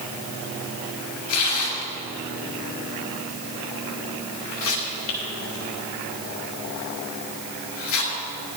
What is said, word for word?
(no speech)